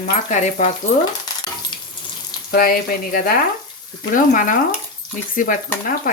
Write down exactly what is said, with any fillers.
మా కరివేపాకు ఫ్రై అయిపోయినాయి కదా. ఇప్పుడు మనం మిక్సీ పట్టుకున్న